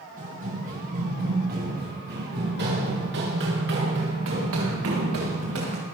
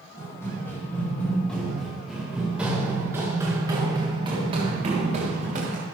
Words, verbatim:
(no speech)